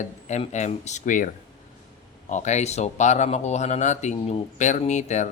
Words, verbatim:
millimeter square. Okay, so para makuha na natin yung per meter